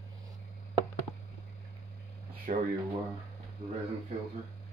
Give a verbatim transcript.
show you uh, the resin filter.